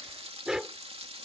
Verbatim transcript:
(no speech)